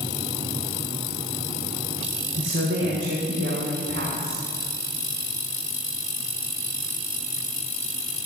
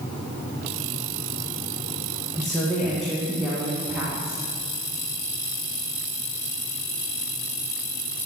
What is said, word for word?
And so they entered the yellowing paths.